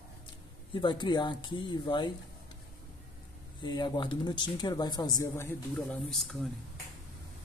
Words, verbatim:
E vai criar aqui e vai... E aguarda um minutinho que ele vai fazer a varredura lá no scanner.